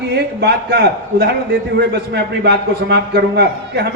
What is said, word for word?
एक बात का उदाहरण देते हुए बस मैं अपनी बात को समाप्त करूंगा कि हम